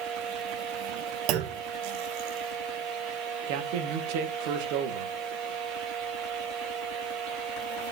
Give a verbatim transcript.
Captain, you take first over.